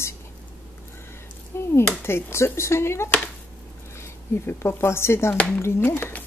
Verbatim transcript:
Et tête, celui-là, il veut pas passer dans le moulinet.